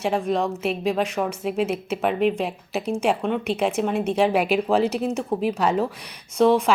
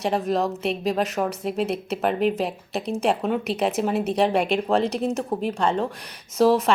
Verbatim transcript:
যারা ব্লগ দেখবে বা শর্টস দেখবে দেখতে পারবে। ব্যাগটা কিন্তু এখনও ঠিক আছে, মানে দীঘার ব্যাগের কোয়ালিটি কিন্তু খুবই ভালো। সো